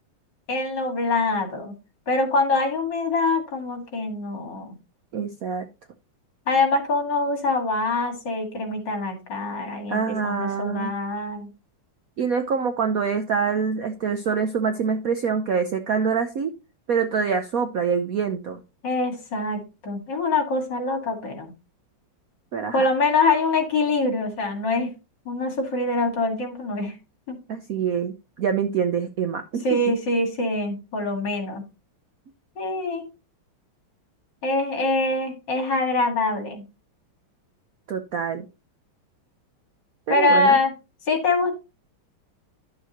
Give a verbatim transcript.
el nublado, pero cuando hay humedad como que no. Exacto. Además que uno usa base, cremita en la cara y empieza a Ajá. sudar. Y no es como cuando está el, este, el sol en su máxima expresión, que a veces calor así, pero todavía sopla y hay viento. Exacto. Es una cosa loca, pero Pero por lo ajá, menos hay un equilibrio, o sea, no es una sufridera todo el tiempo, no es. así es. Ya me entiendes, Emma. Sí, sí, sí, por lo menos. Sí, es, es, es agradable. Total. Pero Pero bueno, sí te gusta.